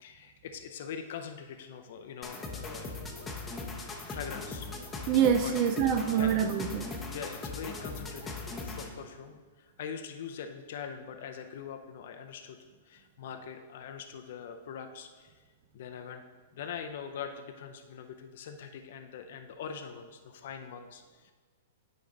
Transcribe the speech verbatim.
It's it's a very concentrated, you know, for you know, fragrance. Yes, yes, I've heard And about it. yeah, it's a very concentrated perf- perfume. I used to use that in childhood, but as I grew up, you know, I understood market, I understood the products. Then I went, then I you know got the difference, you know, between the synthetic and the and the original ones, the fine ones.